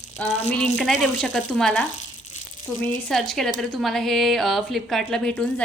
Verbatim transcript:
मी link नाही देऊ शकत तुम्हाला, तुम्ही सर्च केलं तर तुम्हाला हे फ्लिपकार्टला भेटून जाईल.